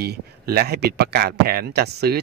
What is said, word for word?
และให้ปิดประกาศแผนจัดซื้อ